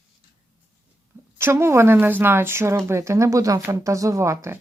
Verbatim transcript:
Чому вони не знають, що робити? Не будемо фантазувати.